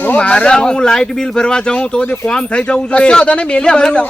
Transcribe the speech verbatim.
મારા હું light bill ભરવા જાઉં તો કામ થઈ જવું જોઈએ.